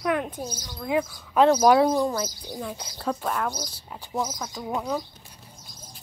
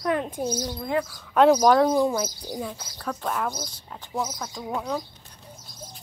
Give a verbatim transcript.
planting over here. I had to water them like in like a couple hours. I had to water, I had to water them.